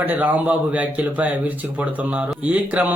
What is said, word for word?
రాంబాబు వ్యాఖ్యలపై విరుచుకుపడుతున్నారు. ఈ క్రమం